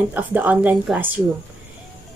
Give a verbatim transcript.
of the online classroom.